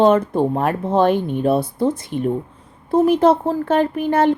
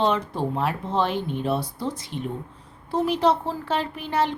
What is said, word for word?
পর তোমার ভয় নিরস্ত ছিল। তুমি তখনকার পিনাল